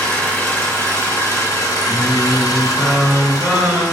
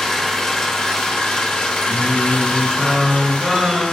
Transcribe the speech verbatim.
(no speech)